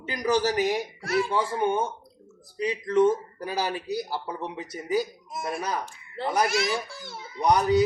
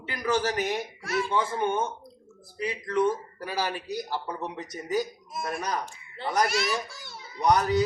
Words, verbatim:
పుట్టినరోజుని మీకోసము స్వీట్లు తినడానికి అప్పలు పంపించింది, సరేనా? అలాగే వారి